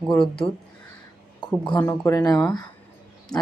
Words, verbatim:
গরুর দুধ খুব ঘন করে নেওয়া।